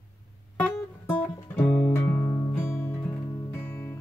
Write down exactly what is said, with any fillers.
(no speech)